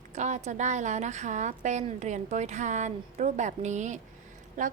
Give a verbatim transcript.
ก็จะได้แล้วนะคะเป็นเหรียญโปรยทานรูปแบบนี้แล้ว